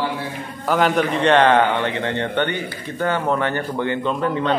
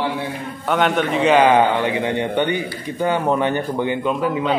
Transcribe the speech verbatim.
Oh nganter juga, oh, lagi nanya. Tadi kita mau nanya ke bagian komplain di mana?